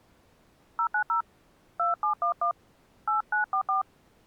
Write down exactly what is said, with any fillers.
(no speech)